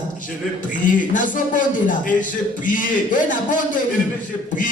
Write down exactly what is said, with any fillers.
Je vais prier. Et j'ai prié. Et j'ai prié.